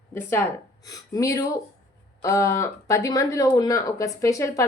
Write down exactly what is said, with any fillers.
The star. మీరు పది మందిలో ఉన్న ఒక స్పెషల్